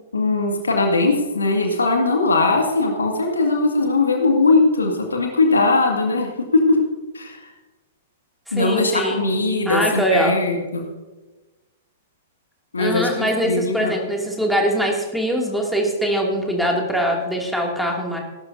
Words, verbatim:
uns canadenses, né, e eles falaram: "Não, lá, assim, ó, com certeza vocês vão ver muitos, só tomem cuidado, né". Não Sim, deixar sim. comida, Ai, que assim, legal. perto. Mas Aham, acho que mas foi nesses, bem por legal. exemplo, nesses lugares mais frios, vocês têm algum cuidado pra deixar o carro ma